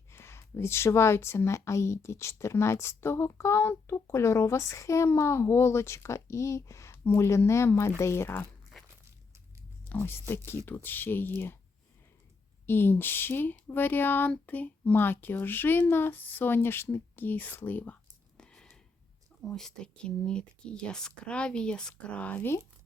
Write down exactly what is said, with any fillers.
відшиваються на аїді чотирнадцятого каунту, кольорова схема, голочка і муліне Мадейра. Ось такі тут ще є інші варіанти. Макі ожина, соняшники і слива. Ось такі нитки яскраві, яскраві.